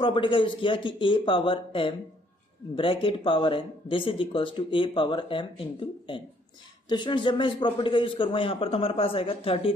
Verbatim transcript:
Property का use किया कि a power m bracket power n this is equals to a power m into n। तो students जब मैं इस प्रॉपर्टी का यूज करूंगा यहाँ पर तो हमारे पास आएगा थर्टी